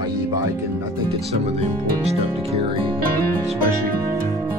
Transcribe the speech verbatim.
my e-bike, and I think it's some of the important stuff to carry, especially